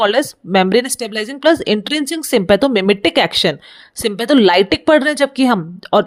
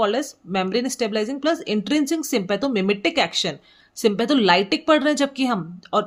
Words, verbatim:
called as membrane stabilizing plus intrinsic sympathomimetic action. sympatholytic पढ़ रहे हैं जबकि हम, और